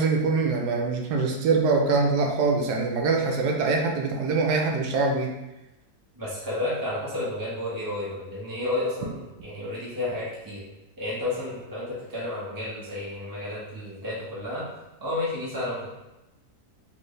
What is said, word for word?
يكون يعني مش ماجستير بقى والكلام ده، لا خالص. يعني مجال الحاسبات ده اي حد بيتعلمه، اي حد بيشتغل بيه. بس خلي بالك على حسب المجال اللي هو اي اي بقى، لان اي اي اصلا يعني اوريدي فيها حاجات كتير. يعني انت مثلا لو انت بتتكلم عن مجال زي مجالات الداتا كلها، اه ماشي دي سهله ممكن